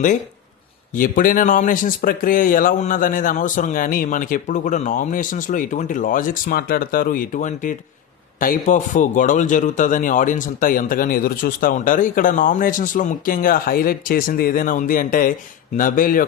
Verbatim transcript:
ఎప్పుడైనా నామినేషన్స్ ప్రక్రియ ఎలా ఉన్నదనేది అనవసరం, కానీ మనకి ఎప్పుడు కూడా నామినేషన్స్లో ఎటువంటి లాజిక్స్ మాట్లాడతారు, ఎటువంటి టైప్ ఆఫ్ గొడవలు జరుగుతుందని ఆడియన్స్ అంతా ఎంతగానో ఎదురు చూస్తూ ఉంటారు. ఇక్కడ నామినేషన్స్లో ముఖ్యంగా హైలైట్ చేసింది ఏదైనా ఉంది అంటే నబేల్